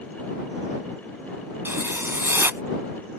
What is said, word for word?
(no speech)